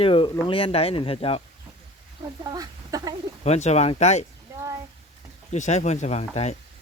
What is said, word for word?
ชื่อโรงเรียนใดนี่ท่านเจ้าพลสว่างใต้พลสว่างใต้อยู่ใช้พลสว่างใต้